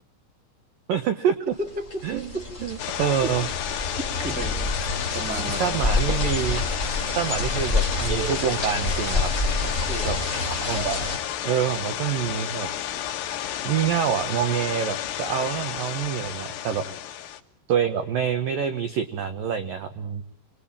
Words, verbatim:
เออคือประมาณนั้นชาติหมานี่มีชาติหมานี่คือแบบมีทุกวงการจริงๆนะครับคือแบบของแบบเออของเราก็มีแบบงี่เง่าอ่ะงองแงแบบจะเอานั่นเอานี่อะไรเงี้ยแต่แบบตัวเองแบบไม่ไม่ได้มีสิทธินั้นอะไรเงี้ยครับอืม